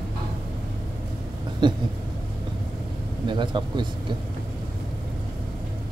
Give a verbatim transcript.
내가 잡고 있을게.